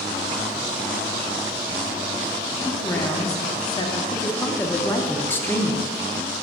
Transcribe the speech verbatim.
Rounds seven. It is popular with liking extremely.